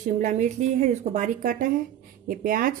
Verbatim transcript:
शिमला मिर्च ली है जिसको बारीक काटा है, ये प्याज,